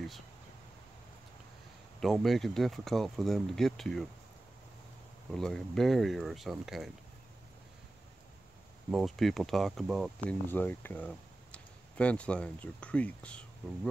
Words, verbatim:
Don't make it difficult for them to get to you, or like a barrier or some kind. Most people talk about things like uh, fence lines or creeks or roads.